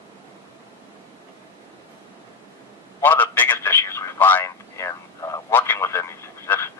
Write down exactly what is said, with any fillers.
One of the biggest issues we find in uh, working within these exist